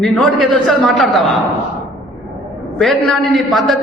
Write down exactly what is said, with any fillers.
నీ నోటికి ఏదో వచ్చి మాట్లాడతావా? పేరు నాని నీ పద్ధతి